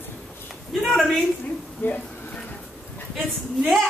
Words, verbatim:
You know what I mean? Yeah. It's net.